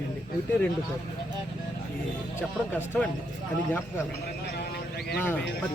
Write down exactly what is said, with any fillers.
ఒకటి రెండు సార్ చెప్పడం కష్టం అండి అది జ్ఞాపకాలు.